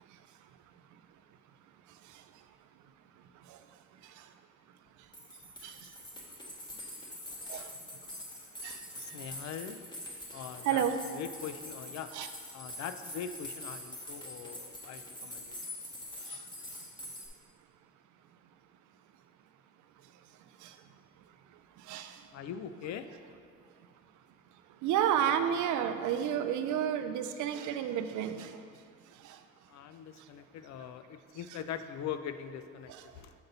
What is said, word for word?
Snehal, uh, Hello. that's great question. Uh, yeah, uh, that's great question, Adi. So uh, I'll recommend you. Are you okay? Yeah, I'm here. Uh, You you're disconnected in between. I'm disconnected. Uh, it seems like that you are getting disconnected.